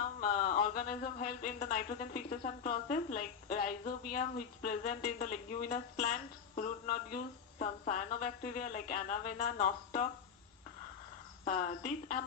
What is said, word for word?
Some uh, organism help in the nitrogen fixation process like rhizobium, which present in the leguminous plant, root nodules, some cyanobacteria like Anabaena, nostoc. Uh, these